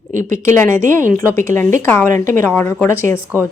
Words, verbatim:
ఈ పికిల్ అనేది ఇంట్లో పికిల్ అండి, కావాలంటే మీరు ఆర్డర్ కూడా చేసుకోవచ్చు.